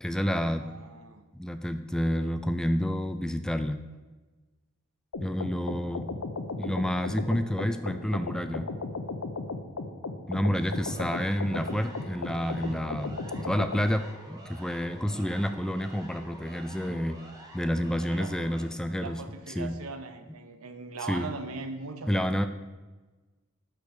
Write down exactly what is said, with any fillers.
Esa la, la te, te recomiendo visitarla. Lo, lo, lo más icónico es, por ejemplo, la muralla. Una muralla que está en la fuerte, en la, en la, en toda la playa, que fue construida en la colonia como para protegerse de, de las invasiones de los De las extranjeros. Sí, fortificaciones. En, en La Habana sí. también hay muchas En La murallas. Habana,